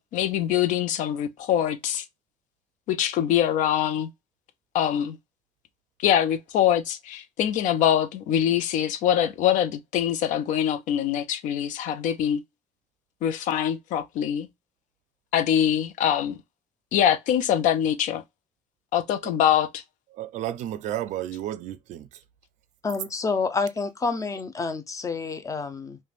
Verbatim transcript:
maybe building some reports, which could be around, um, yeah, reports, thinking about releases. What are what are the things that are going up in the next release? Have they been refined properly? Are they, um, yeah, things of that nature. I'll talk about. Uh, Olajumoke, how about you? What do you think? Um, so I can come in and say, um,